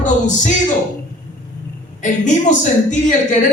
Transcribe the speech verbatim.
producido el mismo sentir y el querer